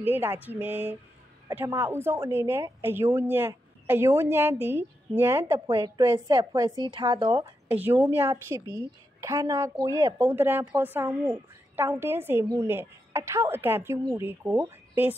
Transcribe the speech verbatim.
လေးလာကြည့်မယ်ပထမဦးဆုံးအနေနဲ့အယိုးညံအယိုးညံသည်ညံတဖွဲတွယ်ဆက်ဖွဲ့စည်းထားသောအယိုးများဖြစ်ပြီးခန္ဓာကိုယ်ရဲ့ပုံသဏ္ဍာန်ဖော်ဆောင်မှုတောင့်တင်းစေမှုနဲ့အထောက်အကံပြုမှုတွေကိုပေး